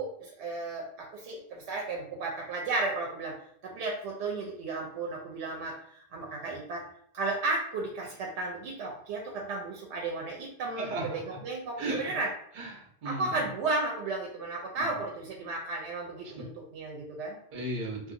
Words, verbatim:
Terus, eee, aku sih terus terang kayak buku mata pelajaran kalau aku bilang, tapi lihat fotonya gitu, ya ampun aku bilang sama sama kakak ipar, "Kalau aku dikasih kentang begitu, aku kira tuh kentang busuk ada yang warna hitam, udah bengkok-bengkok." Iya beneran, aku akan Mmm. buang aku bilang gitu, mana aku tahu kalau itu bisa dimakan, emang begitu bentuknya gitu kan. Iya betul.